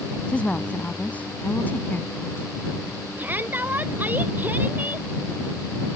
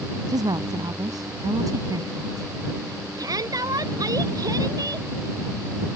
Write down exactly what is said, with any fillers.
His well, said Athos. I will take care of that. Ten dollars? Are you kidding me?